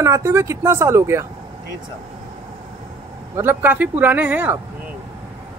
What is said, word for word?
बनाते हुए कितना साल हो गया? तीन साल। मतलब काफी पुराने हैं आप।